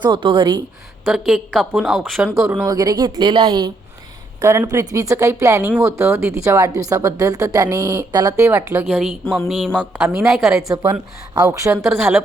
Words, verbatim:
होतो घरी, तर केक कापून औक्षण करून वगैरे घेतलेलं आहे. कारण पृथ्वीचं काही प्लॅनिंग होतं दीदीच्या वाढदिवसाबद्दल, तर त्याने त्याला ते वाटलं की अरे मम्मी मग आम्ही नाही करायचं पण औक्षण तर झालं